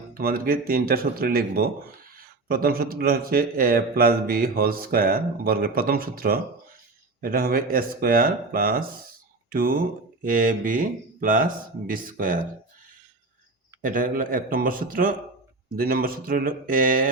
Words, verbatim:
তোমাদেরকে তিনটা সূত্র লিখব। প্রথম সূত্রটা হচ্ছে এ প্লাস বি হোল স্কোয়ার বর্গের প্রথম সূত্র, এটা হবে এ square plus two A B plus B square. এটা হলো এক নম্বর সূত্র। দুই নম্বর সূত্র হলো এ